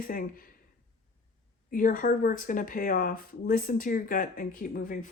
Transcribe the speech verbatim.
Your hard work's going to pay off. Listen to your gut and keep moving forward.